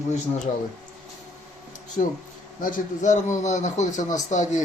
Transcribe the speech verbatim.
ви ж нажали. Все. Значить, зараз воно знаходиться на стадії